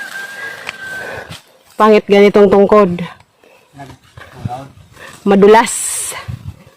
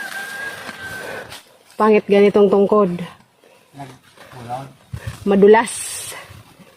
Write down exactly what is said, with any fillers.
Pangit ganitong tungkod. Madulas.